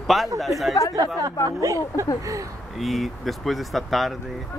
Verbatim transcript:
espaldas a este bambú. Y después de esta tarde